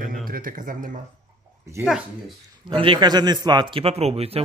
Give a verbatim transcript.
Внутри ты казав нема. Есть, есть. Андрейка жадный сладкий, попробуйте.